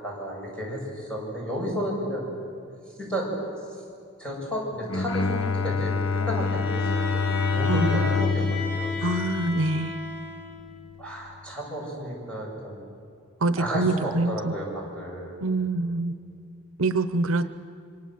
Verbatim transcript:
다가 이렇게 할 수 있었는데 여기서는 그냥 일단 제가 처음 이제 차를 쏜 지가 이제 한 달밖에 안 됐어요. 오늘부터 처음이었거든요. 아 네. 와 차도 없으니까 일단 어디 나갈 가기도 수가 그랬고. 없더라고요 밖을. 음. 미국은 그렇